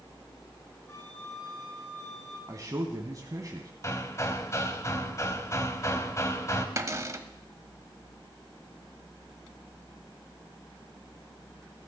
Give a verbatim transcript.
I showed them his treasures.